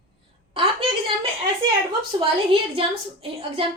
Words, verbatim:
आपके एग्जाम में ऐसे एडवर्ब्स वाले ही एग्जाम्स एग्जाम